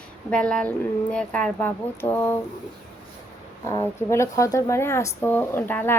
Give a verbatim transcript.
বেলাল কার বাবু তো কী বলে খদর মানে আসতো ডালা